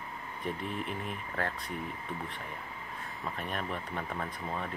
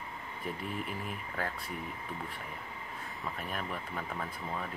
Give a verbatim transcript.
Jadi ini reaksi tubuh saya. Makanya buat teman-teman semua